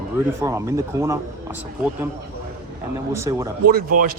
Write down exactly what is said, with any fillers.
I'm rooting for them. I'm in the corner. I support them. And then we'll see what happens. What advice